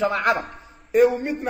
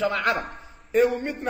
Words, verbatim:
jamaacada ee uu midna